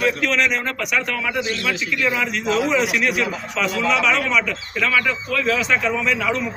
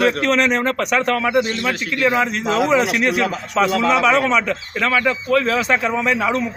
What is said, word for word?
વ્યક્તિઓને એમને પસાર થવા માટે રેલમાં ટિકિટ લેવાની સિનિયર પાસપોર્ટના બાળકો માટે એના માટે કોઈ વ્યવસ્થા કરવામાં નાડું